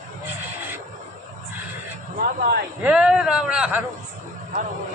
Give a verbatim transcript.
માબાઈ હે રાવણા હારું હારું